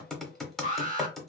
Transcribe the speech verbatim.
(no speech)